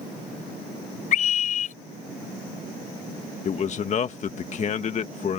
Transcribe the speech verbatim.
It was enough that the candidate for